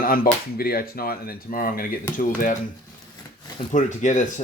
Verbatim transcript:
An unboxing video tonight, and then tomorrow I'm going to get the tools out and, and put it together. So